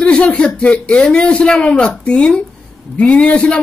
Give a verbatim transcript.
বত্রিশের ক্ষেত্রে এ নিয়েছিলাম আমরা তিন, বি নিয়েছিলাম